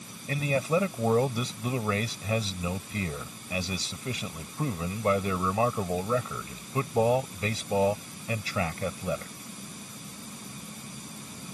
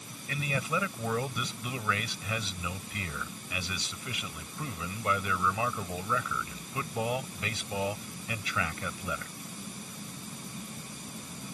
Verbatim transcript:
In the athletic world, this little race has no peer, as is sufficiently proven by their remarkable record in football, baseball, and track athletics.